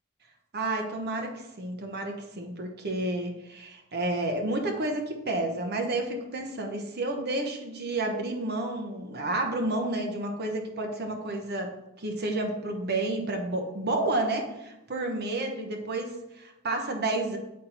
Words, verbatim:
Ai, tomara que sim, tomara que sim, porque é muita coisa que pesa, mas aí eu fico pensando, e se eu deixo de abrir mão, abro mão, né, de uma coisa que pode ser uma coisa que seja pro bem, para boa, né, por medo, e depois passa dez anos.